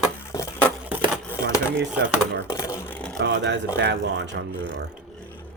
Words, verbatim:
Come on, tell me your stuff, Lunar. Oh, that is a bad launch on Lunar.